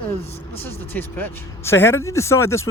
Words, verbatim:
This is the test pitch. So how did you decide this was